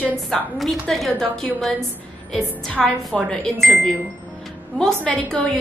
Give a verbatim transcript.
submitted your documents, it's time for the interview. Most medical